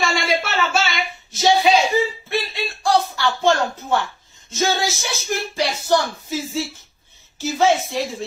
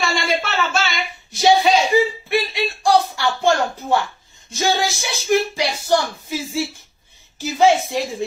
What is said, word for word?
n'allez pas là-bas, hein. J'ai fait une, une, une offre à Pôle emploi. Je recherche une personne physique qui va essayer de venir.